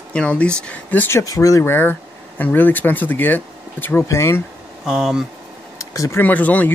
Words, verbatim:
you know, these this chip's really rare and really expensive to get. It's a real pain, um, because it pretty much was only